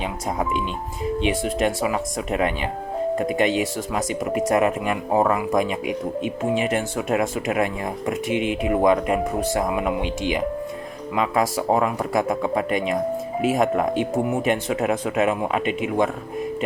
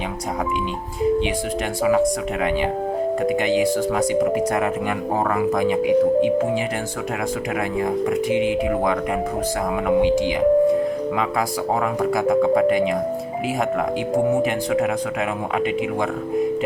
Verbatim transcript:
yang jahat ini, Yesus dan sanak saudaranya. Ketika Yesus masih berbicara dengan orang banyak itu, ibunya dan saudara-saudaranya berdiri di luar dan berusaha menemui dia. Maka seorang berkata kepadanya, "Lihatlah, ibumu dan saudara-saudaramu ada di luar